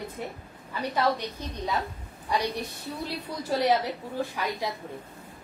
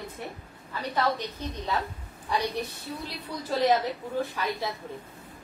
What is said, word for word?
আমি তাও দেখিয়ে দিলাম। আর এই যে শিউলি ফুল চলে যাবে পুরো শাড়িটা ধরে।